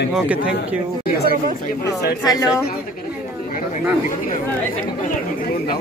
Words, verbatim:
Okay, thank you. Hello.